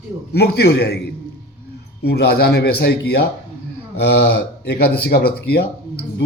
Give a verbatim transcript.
मुक्ति हो जाएगी। उन राजा ने वैसा ही किया, एकादशी का व्रत किया।